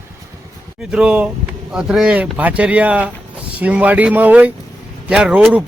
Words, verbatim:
મિત્રો અત્રે ભાચરિયા સીમવાડીમાં હોય ત્યાં રોડ ઉપર